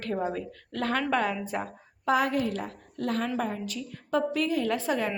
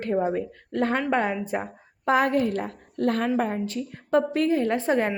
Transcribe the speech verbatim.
ठेवावे. लहान बाळांचा पा घ्यायला, लहान बाळांची पप्पी घ्यायला सगळ्यांना